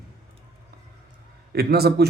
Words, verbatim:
इतना सब कुछ